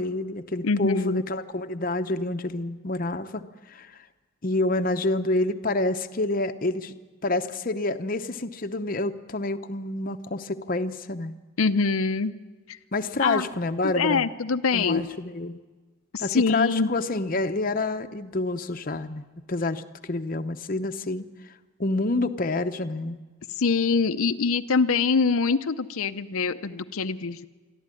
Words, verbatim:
aquele povo, Uhum. daquela comunidade ali onde ele morava, e homenageando ele, parece que ele é, ele parece que seria, nesse sentido, eu tô meio como uma consequência, né? Uhum. Mas Ah, trágico, né, Bárbara? é, tudo A bem. morte dele. Assim, trágico, Sim. assim, é, ele era idoso já, né? Apesar de tudo que ele viveu, mas ainda assim, o mundo perde, né? Sim, e, e também muito do que ele vê, do que ele vive,